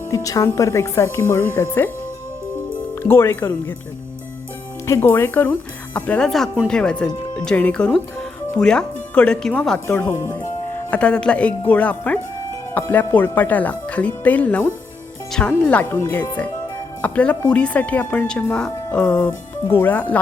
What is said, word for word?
ती छान परत एकसारखी मळून त्याचे गोळे करून घेतले. हे गोळे करून आपल्याला झाकून ठेवायचं जेणेकरून पुऱ्या कडक किंवा वातड होऊ नये. आता त्यातला एक गोळा आपण आपल्या पोळपाटाला खाली तेल लावून छान लाटून घ्यायचं आहे. आपल्याला पुरीसाठी आपण जेव्हा गोळा